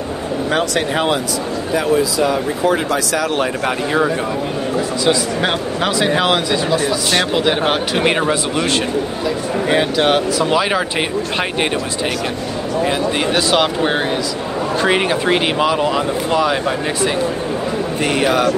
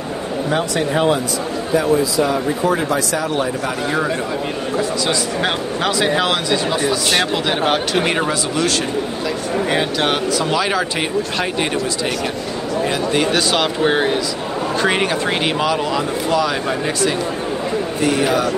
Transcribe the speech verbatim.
Mount Saint Helens that was uh, recorded by satellite about a year ago. So Mount, Mount Saint Helens is, is sampled at about two meter resolution, and uh, some LiDAR height data was taken, and the, this software is creating a three D model on the fly by mixing the uh,